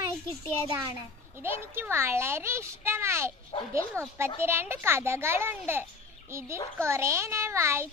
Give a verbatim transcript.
കിട്ടിയതാണ്. ഇതെനിക്ക് വളരെ ഇഷ്ടമായി. ഇതിൽ മുപ്പത്തിരണ്ട് കഥകളുണ്ട്. ഇതിൽ കുറെ ഞാൻ വായിച്ചു